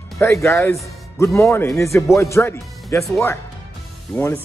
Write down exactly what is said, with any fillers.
Hey guys, good morning. It's your boy Dreddy. Guess what? You want to